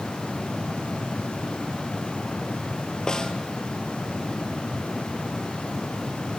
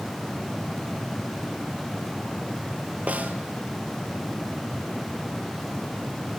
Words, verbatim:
(no speech)